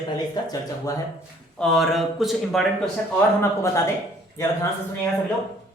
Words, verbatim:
पहले इसका चर्चा हुआ है। और कुछ इंपॉर्टेंट क्वेश्चन और हम आपको बता दें, जरा ध्यान से सुनिएगा सभी लोग।